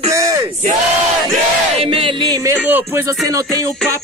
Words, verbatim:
Sangue! Emeli, Melo, pois você não tem o papo.